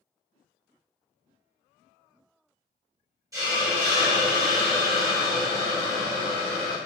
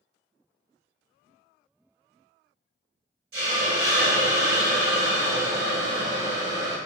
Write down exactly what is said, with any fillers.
(no speech)